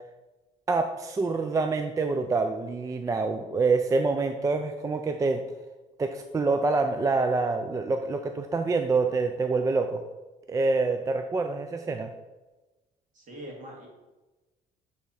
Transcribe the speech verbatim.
absurdamente brutal. Y now, ese momento es como que te, te explota la, la- la- lo, lo que tú estás viendo, te, te vuelve loco. Eh, ¿te recuerdas esa escena? Sí, es más,